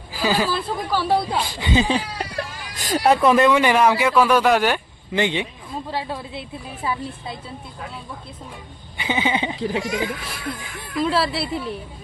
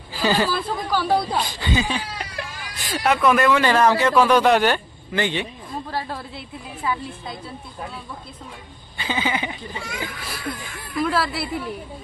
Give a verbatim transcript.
मनुष्य को कंदौता आ कंदे मु नेना हमके कंदौता जे नै के मु पूरा डर जाईथिली सार निसाइचंती कोन बकी समय किरा किरा मु डर जाईथिली।